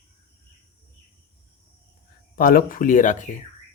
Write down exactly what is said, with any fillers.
পালক ফুলিয়ে রাখে।